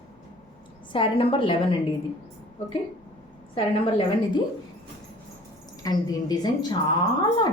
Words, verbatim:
Sari number eleven అండి ఇది. Okay, sari number eleven ఇది. అండ్ దీని డిజైన్ చాలా